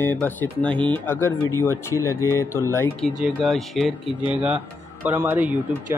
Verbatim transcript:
बस इतना ही। अगर वीडियो अच्छी लगे तो लाइक कीजिएगा, शेयर कीजिएगा और हमारे यूट्यूब चैनल